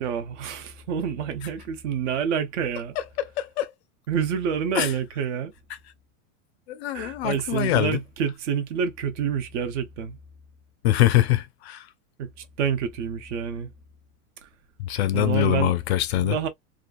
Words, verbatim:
Ya oğlum manyak mısın? Ne alaka ya? Özürleri ne alaka ya? Ha, Ay aklıma seninkiler, geldi. ke- seninkiler kötüymüş gerçekten. Yok, cidden kötüymüş yani. O Senden zaman duyalım ben abi kaç tane. daha